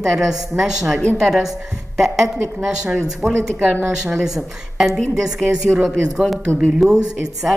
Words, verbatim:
interest, national interest, the ethnic nationalism, political nationalism, and in this case Europe is going to be lose itself